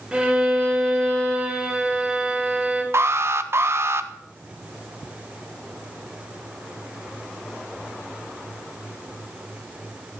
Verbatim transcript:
(no speech)